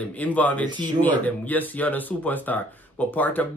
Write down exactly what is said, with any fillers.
Him involved in team sure. made them. Yes, you're the superstar. But part of